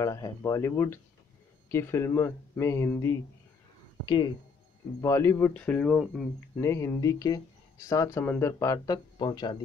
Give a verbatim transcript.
बड़ा है। बॉलीवुड की फिल्मों में हिंदी के बॉलीवुड फिल्मों ने हिंदी के सात समंदर पार तक पहुंचा दिया।